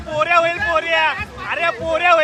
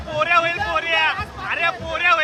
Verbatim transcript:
पोऱ्या होईल पोऱ्या, अरे पोऱ्या होईल.